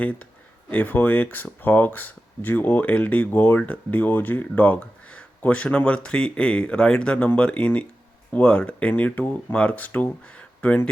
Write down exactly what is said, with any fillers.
आहेत F O x fox, G O L D gold, D O G dog. Question number three A, write the number in word any two marks to twenty